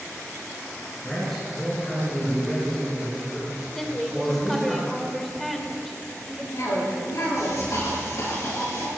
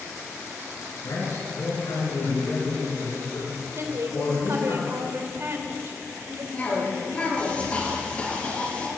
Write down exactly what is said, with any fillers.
Then they will discover your overspend.